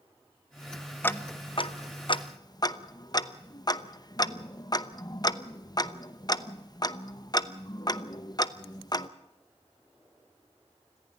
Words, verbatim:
(no speech)